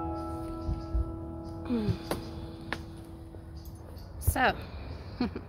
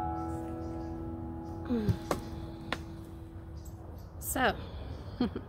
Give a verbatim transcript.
So